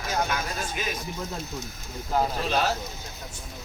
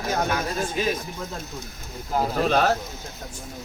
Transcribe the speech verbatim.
बदल थोडी